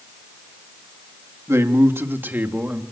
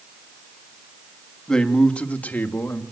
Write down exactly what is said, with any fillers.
They move to the table and